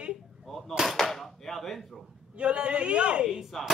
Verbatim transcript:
Oh, no, era, es adentro. Yo le di.